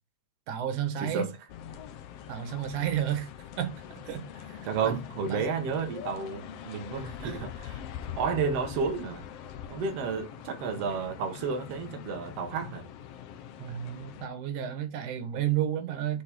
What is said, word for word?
Tạo sao Xì sai? xì. Tạo sao mà sai được? Chắc không, Bắn hồi tại bé nhớ đi tàu mình có ói lên nó xuống mà. Không biết là chắc là giờ tàu xưa nó thế, chắc giờ tàu khác rồi. tàu bây giờ nó chạy êm ru lắm bạn ơi.